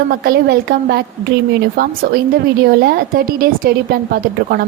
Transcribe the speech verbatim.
மக்களே welcome back dream uniform. So இந்த வீடியோவில் தேர்ட்டி டேஸ் ஸ்டடி பிளான் பார்த்துட்ருக்கோம். நம்ம